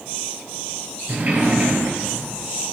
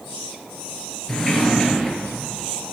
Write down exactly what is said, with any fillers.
(no speech)